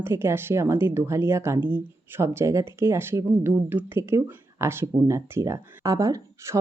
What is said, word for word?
থেকে আসে, আমাদের দোহালিয়া, কান্দি সব জায়গা থেকেই আসে এবং দূর দূর থেকেও আসে পুণ্যার্থীরা। আবার সব